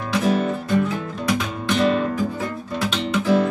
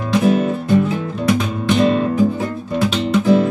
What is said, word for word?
(no speech)